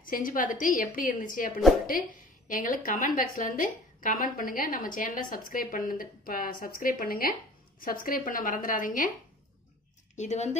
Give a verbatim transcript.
செஞ்சு பார்த்துட்டு எப்படி இருந்துச்சு அப்படின்னு சொல்லிட்டு எங்களுக்கு கமெண்ட் பாக்ஸ்ல வந்து கமெண்ட் பண்ணுங்க. நம்ம சேனலை சப்ஸ்கிரைப் பண்ணு சப்ஸ்கிரைப் பண்ணுங்க. சப்ஸ்கிரைப் பண்ண மறந்துடாதீங்க. இது வந்து